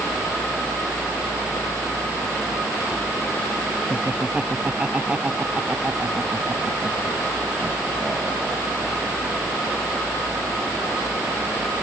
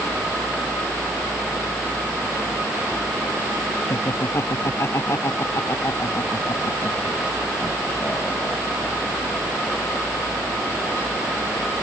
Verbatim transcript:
(no speech)